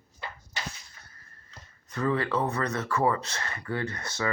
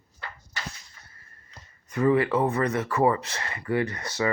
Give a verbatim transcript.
Threw it over the corpse. Good sir.